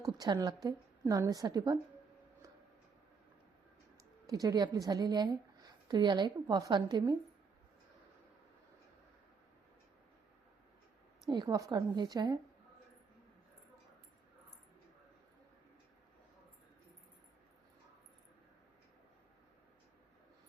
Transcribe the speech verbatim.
खूप छान लागते नॉनव्हेजसाठी पण. खिचडी आपली झालेली आहे, तर याला एक वाफ आणते मी. एक वाफ काढून घ्यायची आहे.